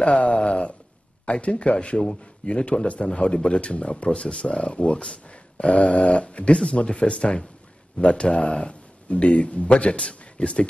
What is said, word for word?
Uh, I think, uh, Shehu, you need to understand how the budgeting uh, process uh, works. Uh, this is not the first time that uh, the budget is taking